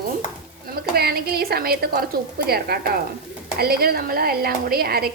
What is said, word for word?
നമുക്ക് വേണമെങ്കിൽ ഈ സമയത്ത് കുറച്ച് ഉപ്പ് ചേർക്കാം കേട്ടോ, അല്ലെങ്കിൽ നമ്മൾ എല്ലാം കൂടി അര